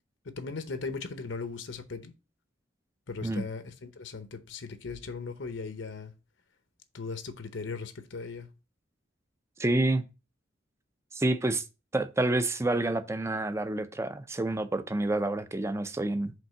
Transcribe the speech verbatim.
Pero también es lenta, hay mucha gente que no le gusta esa peli, pero Mm. está, está interesante. Pues, si le quieres echar un ojo y ahí ya tú das tu criterio respecto a ella. Sí, sí, pues ta- tal vez valga la pena darle otra segunda oportunidad ahora que ya no estoy en,